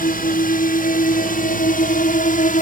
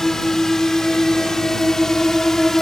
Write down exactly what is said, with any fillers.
(no speech)